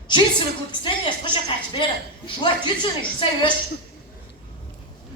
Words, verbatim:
Džinsimi klupstelės, pažiūrėk, ką atsibėrė. Šuo ticiniai, šisai vieš.